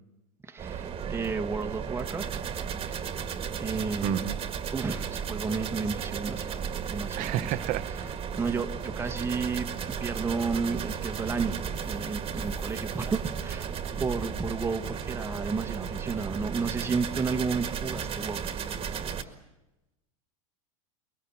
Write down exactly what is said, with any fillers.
eh, World of Warcraft. Eh, mm. Uf, juego me, me envició. No, yo, yo casi pierdo, pierdo el año en, en el colegio por, por, por WoW porque era demasiado aficionado. No, no sé si en, en algún momento jugaste WoW.